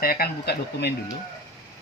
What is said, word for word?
Saya akan buka dokumen dulu.